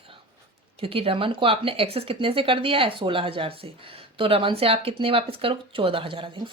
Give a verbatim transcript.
क्योंकि रमन को आपने एक्सेस कितने से कर दिया है, सोलह हज़ार से, तो रमन से आप कितने वापस करो, चौदह हज़ार आ जाएंगे।